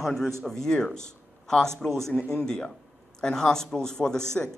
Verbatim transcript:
hundreds of years. Hospitals in India and hospitals for the sick